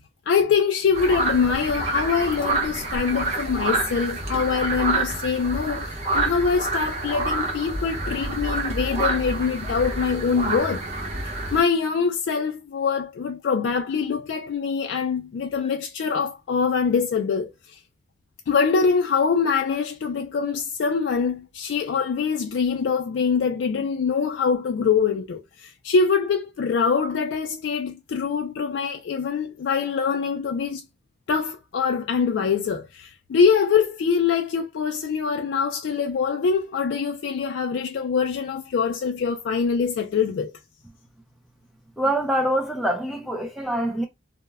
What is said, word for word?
I think she would admire how I learned to stand up for myself, how I learned to say no, and how I stopped letting people treat me in a way they made me doubt my own worth. My young self would, would probably look at me and with a mixture of awe and disbelief, wondering how managed to become someone she always dreamed of being that didn't know how to grow into. She would be proud that I stayed true to my even while learning to be tough or and wiser. Do you ever feel like your person you are now still evolving, or do you feel you have reached a version of yourself you're finally settled with? Well, that was a lovely question. I believe.